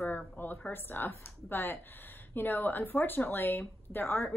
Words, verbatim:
for all of her stuff. But, you know, unfortunately, there aren't